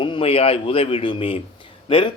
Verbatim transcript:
உண்மையாய் உதவிடுமே. நிறுத்த